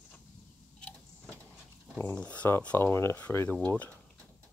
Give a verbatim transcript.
We'll start following it through the wood.